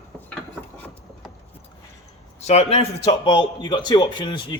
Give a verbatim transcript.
So now for the top bolt, you've got two options. You